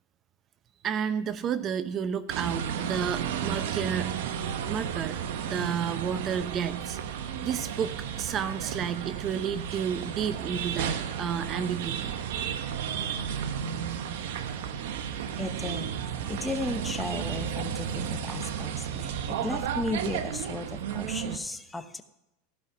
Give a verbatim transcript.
And the further you look out, the murkier, murkier the water gets. This book sounds like it really dove deep into that uh, ambiguity. It did. It didn't shy away from difficult aspects. It left me with a sort of cautious optimism.